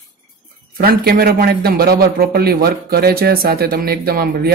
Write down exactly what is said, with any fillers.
front camera पण एकदम बराबर प्रोपरली वर्क करे छे, साथे तमने एकदम आम